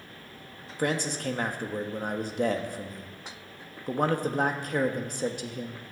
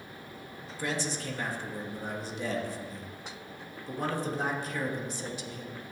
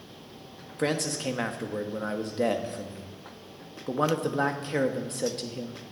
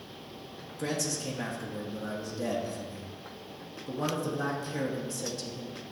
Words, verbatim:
Francis came afterward when I was dead for me. But one of the black cherubim said to him,